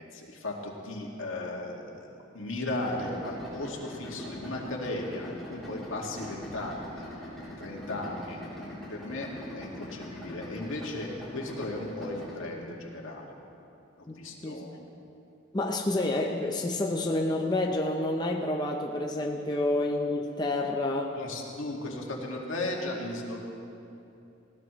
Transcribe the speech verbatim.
il fatto di eh, mirare a un posto fisso in un'accademia e poi passi vent'anni, trent'anni, per me è inconcepibile. E invece questo è un po' il trend generale. Ho visto. Ma scusami, sei stato solo in Norvegia, non hai provato per esempio in Inghilterra? Dunque, sono stato in Norvegia, in